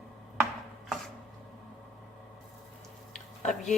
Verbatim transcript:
अब ये